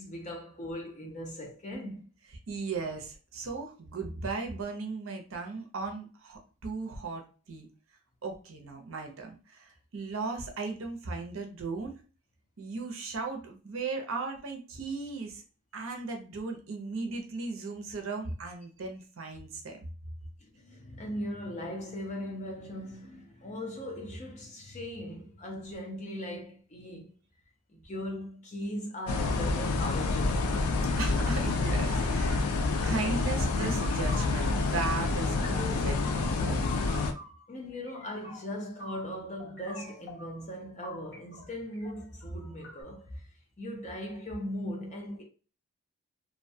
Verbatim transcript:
become cold in a second. Yes, so goodbye burning my tongue on ho- too hot tea. Okay, now my turn. Lost item finder drone. You shout, "Where are my keys?" And the drone immediately zooms around and then finds them. And you know, lifesaver inventions. Also, it should shame us gently like, "E, your keys are under outing." Yes. Kindness plus judgment. That is perfect. And you know, I just thought of the best invention ever, instant mood food maker. You type your mood and